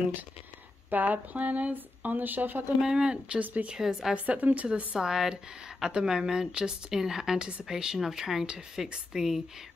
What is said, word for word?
and bad planners on the shelf at the moment, just because I've set them to the side at the moment just in anticipation of trying to fix the